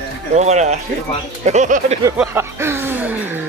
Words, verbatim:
Oh mana? Di rumah. Di rumah.